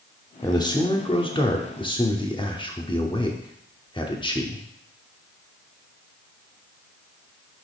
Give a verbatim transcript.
"And the sooner it grows dark, the sooner the ash will be awake," added she.